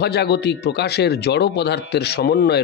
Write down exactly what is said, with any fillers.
মহাজাগতিক প্রকাশের জড় পদার্থের সমন্বয়ের